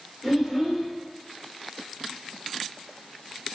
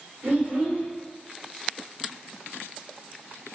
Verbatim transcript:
Mm-hmm.